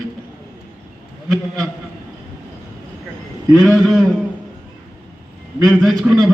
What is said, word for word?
ఈరోజు మీరు తెచ్చుకున్న